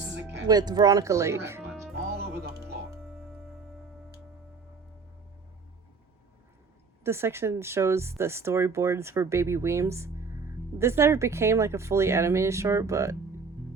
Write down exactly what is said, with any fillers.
with Veronica Lake. All over the floor. This section shows the storyboards for Baby Weems. This never became like a fully animated short, but